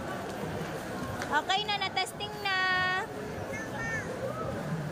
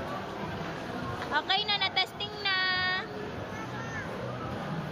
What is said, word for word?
Okay na, na-testing na.